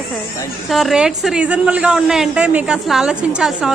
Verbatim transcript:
so rates reasonable గా ఉన్నాయంటే మీకు అసలు ఆలోచించాల్సిన